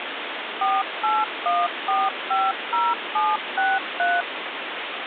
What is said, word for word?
(no speech)